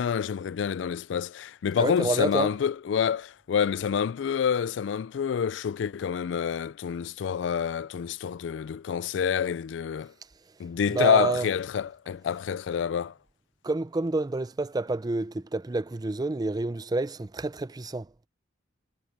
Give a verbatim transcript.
j'aimerais bien aller dans l'espace. Mais par Ouais, contre, t'aimerais ça bien, m'a un toi? peu, ouais, ouais, mais ça m'a un peu, euh, ça m'a un peu euh, choqué quand même euh, ton histoire, euh, ton histoire de, de cancer et de d'état après Bah, être, après être allé là-bas. comme, comme dans, dans l'espace, t'as pas de, t'es- t'as plus la couche de zone, les rayons du soleil sont très très puissants.